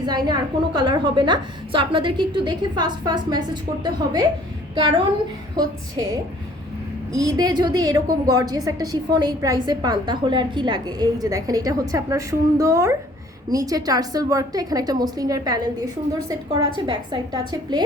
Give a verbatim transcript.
ডিজাইনে আর কোনো কালার হবে না। সো আপনাদেরকে একটু দেখে ফাস্ট ফাস্ট মেসেজ করতে হবে, কারণ হচ্ছে ঈদে যদি এরকম গর্জিয়াস একটা শিফন এই প্রাইসে পান তাহলে আর কি লাগে। এই যে দেখেন, এটা হচ্ছে আপনার সুন্দর নিচে টার্সেল ওয়ার্কটা, এখানে একটা মসলিনের প্যানেল দিয়ে সুন্দর সেট করা আছে, ব্যাক সাইডটা আছে প্লেন।